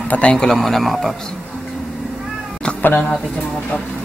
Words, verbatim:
Patayin ko lang muna mga paps. Takpan na natin yung mga paps.